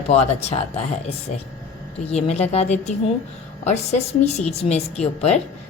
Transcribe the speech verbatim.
बहुत अच्छा आता है इससे। तो ये मैं लगा देती हूँ और सेसमी सीड्स में इसके ऊपर